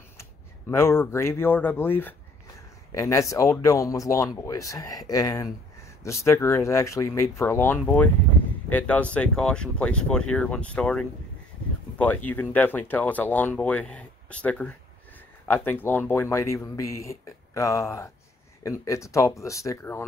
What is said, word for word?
mower graveyard, I believe. And that's Old Dome with Lawn Boys. And the sticker is actually made for a lawn boy. It does say caution, place foot here when starting. But you can definitely tell it's a Lawn Boy sticker. I think Lawn Boy might even be uh, in, at the top of the sticker on it.